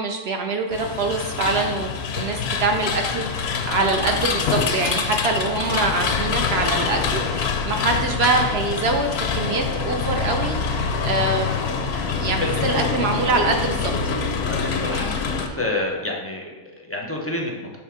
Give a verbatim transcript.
مش بيعملوا كده خالص فعلا، والناس بتعمل اكل على القد بالظبط، يعني حتى لو هم عارفينك على الاكل محدش بقى هيزود في كميات اوفر قوي، آه يعني بس الاكل معمول على القد بالظبط. يعني يعني انت قلت لي انك